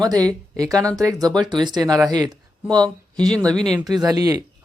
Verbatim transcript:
मध्ये एकानंतर एक जबर ट्विस्ट येणार आहेत। मग ही जी नवीन एंट्री झाली आहे